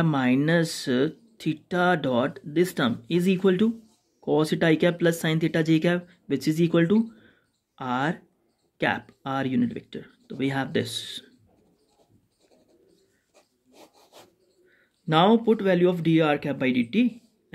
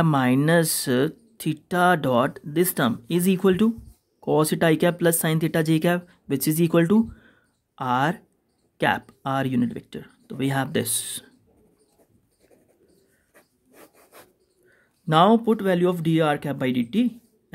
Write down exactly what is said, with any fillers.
minus uh, theta dot this term is equal to cos theta I cap plus sin theta j cap, which is equal to r cap, r unit vector. So we have this. Now put value of d r cap by dt